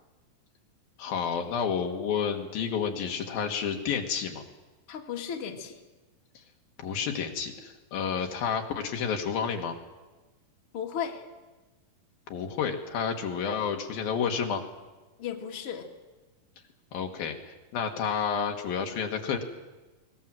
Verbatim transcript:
好，那我问第一个问题是，它是电器吗？它不是电器，不是电器。呃，它会出现在厨房里吗？不会，不会。它主要出现在卧室吗也不是，？OK，那它主要出现在客厅。